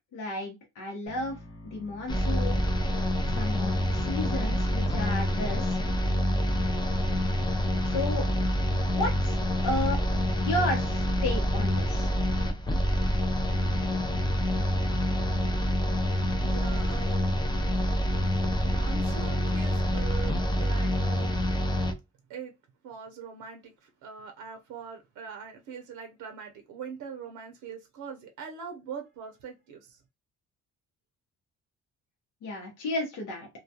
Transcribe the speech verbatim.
Like, I love the monsoon, some of the seasons which are this. So, what's uh, yours take on this? Yeah, monsoon feels uh, like uh, it was romantic uh, uh, for uh, feels like dramatic. Winter romance feels cozy. I love both perspectives. Yeah, cheers to that.